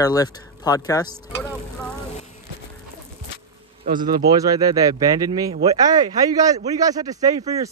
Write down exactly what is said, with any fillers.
Lift podcast. What up, vlog? Those are the boys right there. They abandoned me. What? Hey, how you guys? What do you guys have to say for yourself?